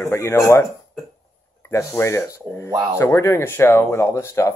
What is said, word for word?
But you know what? That's the way it is. Wow. So we're doing a show with all this stuff.